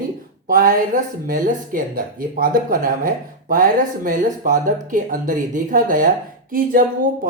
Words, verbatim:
पायरस Malus के अंदर, ये पादप का नाम है, पायरस मेलस पादप के अंदर ये देखा गया कि जब वो